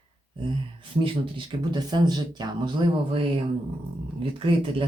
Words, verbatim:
смішно трішки, буде сенс життя. Можливо, ви відкриєте для